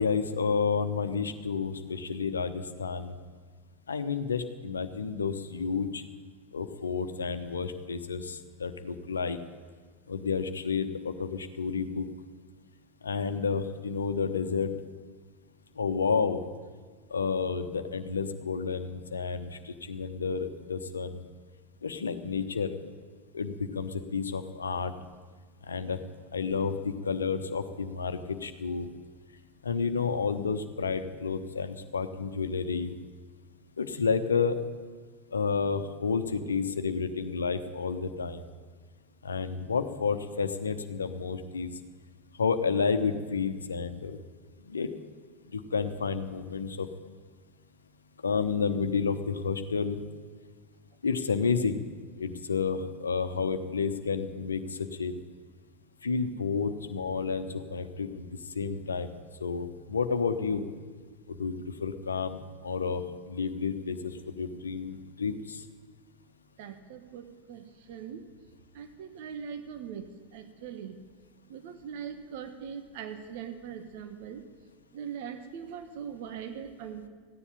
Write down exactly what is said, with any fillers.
is on my list too, especially Rajasthan. I mean, just imagine those huge uh, forts and vast places that look like uh, they are straight out of a storybook. And uh, you know, the desert. Oh wow, uh, the endless golden sand stretching under the sun. It's like nature. It becomes a piece of art, and uh, I love the colors of the markets too. And you know all those bright clothes and sparkling jewelry. It's like a, a whole city is celebrating life all the time. And what what fascinates me the most is how alive it feels, and uh, yet you can find moments of calm in the middle of the hostel. It's amazing. It's uh, uh, how a place can make such a feel both small and so connected at the same time. So, what about you? Would you prefer calm or uh, lively places for your dream trips? That's a good question. I think I like a mix actually. Because, like, uh, take Iceland for example, the landscape are so wild and